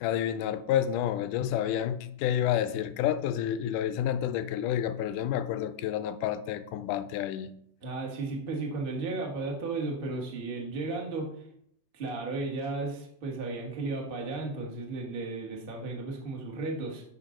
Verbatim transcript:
Adivinar, pues no, ellos sabían que, que iba a decir Kratos y, y lo dicen antes de que lo diga, pero yo me acuerdo que era una parte de combate ahí. Ah, sí, sí, pues sí, cuando él llega pasa todo eso, pero sí, él llegando, claro, ellas pues sabían que él iba para allá, entonces le, le, le estaban pidiendo pues como sus retos.